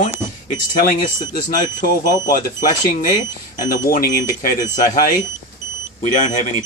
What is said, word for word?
point. It's telling us that there's no twelve volt by the flashing there, and the warning indicators say, hey, we don't have any